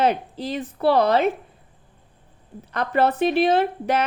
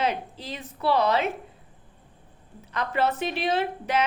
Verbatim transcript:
is called a procedure that